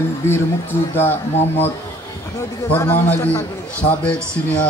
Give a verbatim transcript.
Veer मुक्तियोद्धा Mohammad Farman Ali साबेक senior